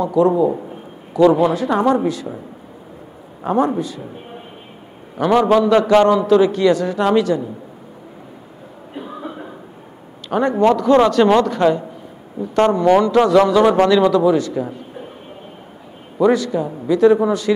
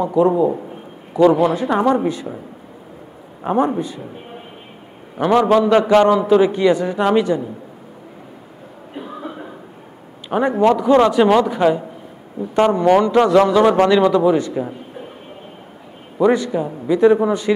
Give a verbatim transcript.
করব করব না সেটা আমার বিষয়, আমার বিষয়। আমার বান্দা কার অন্তরে কি আছে সেটা আমি জানি। অনেক মদখোর আছে, মদ খায়, তার মনটা জমজমের পানির মতো পরিষ্কার পরিষ্কার, ভিতরে কোনো